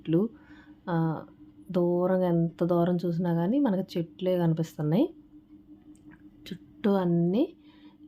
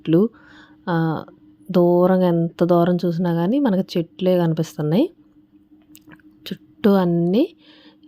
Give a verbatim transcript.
చెట్లు దూరంగా ఎంత దూరం చూసినా కానీ మనకు చెట్లే కనిపిస్తున్నాయి. చుట్టూ అన్నీ